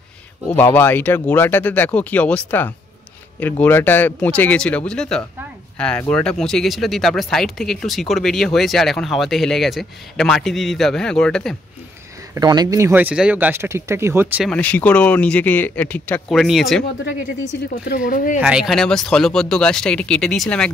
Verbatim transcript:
ও বাবা এইটার গোড়াটাতে দেখো কি অবস্থা, এর গোড়াটা পচে গেছিলো বুঝলে তো, হ্যাঁ গোড়াটা পচে গেছিলো দিয়ে তারপরে সাইড থেকে একটু শিকড় বেরিয়ে হয়েছে আর এখন হাওয়াতে হেলে গেছে। এটা মাটি দিয়ে দিতে হবে হ্যাঁ গোড়াটাতে, এটা অনেক দিনই হয়েছে। যাই হোক গাছটা ঠিকঠাকই হচ্ছে, মানে শিকড়ও নিজেকে ঠিকঠাক করে নিয়েছে। হ্যাঁ এখানে আবার স্থলপদ্ম গাছটা এটা কেটে দিয়েছিলাম